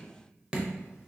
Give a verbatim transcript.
(no speech)